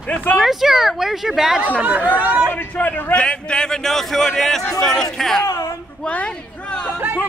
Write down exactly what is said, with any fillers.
Where's your Where's your badge number? David knows who it is, and so does Kat. What?